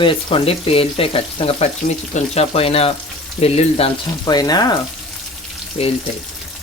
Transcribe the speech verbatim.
వేసుకోండి, పేలితే ఖచ్చితంగా. పచ్చిమిర్చి తుంచకపోయినా వెల్లుల్లి దంచకపోయినా పేలుతాయి.